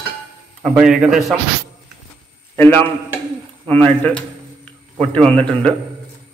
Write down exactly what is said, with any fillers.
അപ്പോൾ ഏകദേശം എല്ലാം നന്നായിട്ട് പൊട്ടി വന്നിട്ടുണ്ട്.